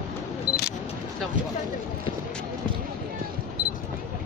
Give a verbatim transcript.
这样吧。